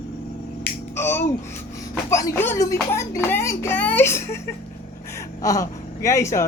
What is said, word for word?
Oh! Paano yun? Lumipad lang, guys! Oh, guys, oh.